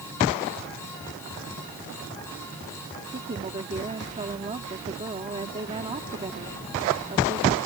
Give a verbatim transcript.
Two people over here and fell in love with the girl as they ran off together.